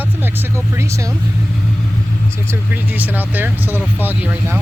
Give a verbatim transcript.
out to Mexico pretty soon. Seems to be pretty decent out there. It's a little foggy right now.